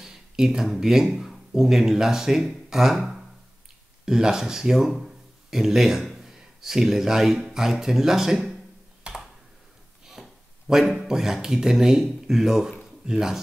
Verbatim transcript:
y también un enlace a la sesión en Learn. Si le dais a este enlace, bueno, pues aquí tenéis los, las